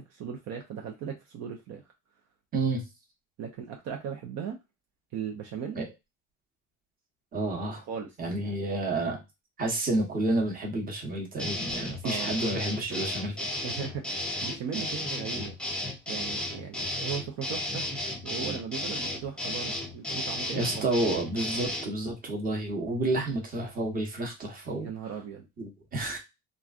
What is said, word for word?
صدور فراخ فدخلت لك في صدور الفراخ. امم لكن اكتر اكله بحبها البشاميل اه خالص. يعني هي حاسس ان كلنا بنحب البشاميل تقريبا، يعني مفيش حد اه ما بيحبش البشاميل. البشاميل فيه غريبه يعني يعني هو سكر تحفه، وهو لما بيبقى تحفه برضه بيكون طعمه يا تاني اسطى خالص. هو بالظبط بالظبط والله، وباللحمه تحفه وبالفراخ تحفه يا و... نهار ابيض.